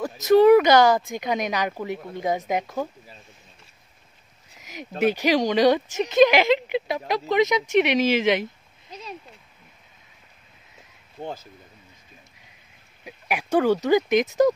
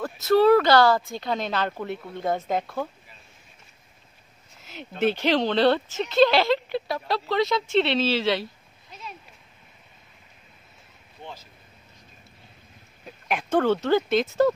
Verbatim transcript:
প্রচুর গাছ এখানে, নারকলি কুল গাছ দেখো, দেখে মনে হচ্ছে কি এক টপ টপ করে সব ছিঁড়ে নিয়ে যাই। এত রোদ্দুরের তেজ তো।